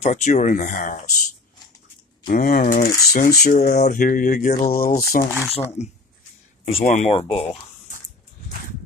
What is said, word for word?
thought you were in the house. Alright, since you're out here, you get a little something, something. There's one more bull.